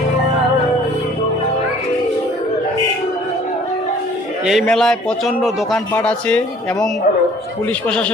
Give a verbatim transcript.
এই মেলায় প্রচণ্ড দোকানপাট আছে এবং পুলিশ প্রশাসন